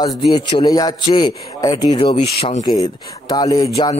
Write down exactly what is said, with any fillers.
দিয়ে চলে যাচ্ছে এটি রবির সংকেত। তাহলে জান